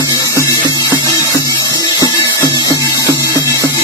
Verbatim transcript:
(no speech)